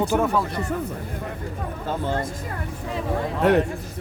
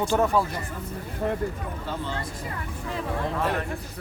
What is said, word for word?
Fotoğraf alacağım. Tamam. Evet.